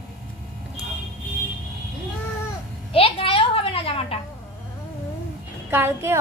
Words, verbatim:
এ গায়েও হবে না জামাটা কালকে